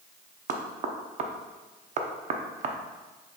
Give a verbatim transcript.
(no speech)